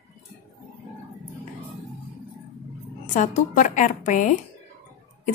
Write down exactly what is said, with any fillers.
satu per R P